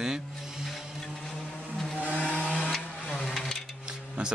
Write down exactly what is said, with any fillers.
Nasa